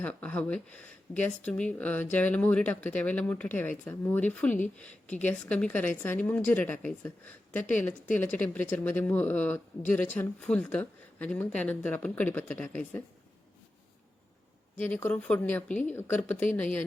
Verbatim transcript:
हवं आहे. गॅस तुम्ही ज्यावेळेला मोहरी टाकतो त्यावेळेला मोठं ठेवायचा. मोहरी फुलली की गॅस कमी करायचा आणि मग जिरं टाकायचं. त्या तेला तेलाच्या टेम्परेचरमध्ये मो जिरं छान फुलतं आणि मग त्यानंतर आपण कढीपत्ता टाकायचा, जेणेकरून फोडणी आपली करपतही नाही आणि